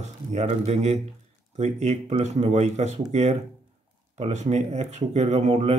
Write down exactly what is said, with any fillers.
यहाँ रख देंगे तो एक प्लस में वाई का स्क्वायर प्लस में एक्स स्क्वायर का मॉडुलस